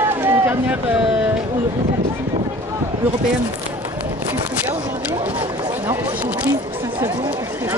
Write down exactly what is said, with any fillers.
aux dernières euh, européennes. Qu'est-ce qu'il y a aujourd'hui? Non, j'ai oublié, ça c'est bon parce que